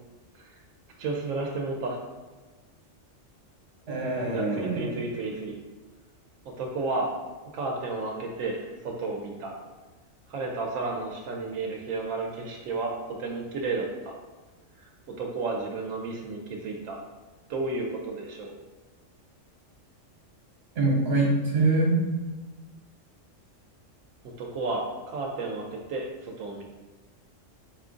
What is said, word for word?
就是那してもうた。えー、じゃあ次次次次次。男はカーテンを開けて外を見た。晴れた空の下に見える広がる景色はとても綺麗だった。男は自分のミスに気づいた。どういうことでしょう? I'm going to 男はカーテンを開けて外を見た。